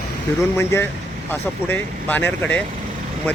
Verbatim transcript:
फिरून म्हणजे असं पुढे बाणेरकडे